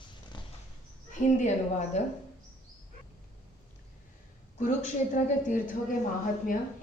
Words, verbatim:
हिंदी अनुवाद। कुरुक्षेत्र के तीर्थों के महात्म्य